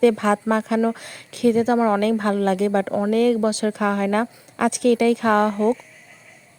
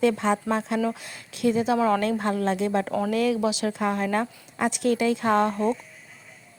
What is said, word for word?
ভাত মাখানো খেতে তো আমার অনেক ভালো লাগে, বাট অনেক বছর খাওয়া হয় না, আজকে এটাই খাওয়া হোক।